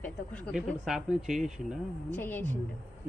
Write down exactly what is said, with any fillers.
పెద్ద కుష్క ఇప్పుడు సాపని చేయేసిండా చేయేసిండు